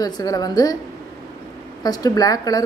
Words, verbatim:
வச்சதுல வந்து first black colour